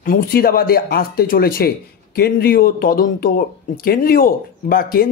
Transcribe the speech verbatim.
মুর্শিদাবাদে আসতে চলেছে কেন্দ্রীয় তদন্ত কেন্দ্রীয় বা কেন্দ্র